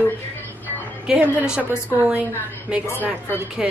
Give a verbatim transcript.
Get him finished up with schooling, make a snack for the kids.